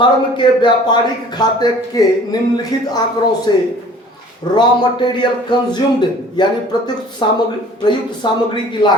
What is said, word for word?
firm के व्यापारिक खाते के निम्नलिखित आंकड़ों से रॉ मटेरियल कंज्यूम्ड यानी प्रयुक्त सामग्री प्रयुक्त सामग्री की लागत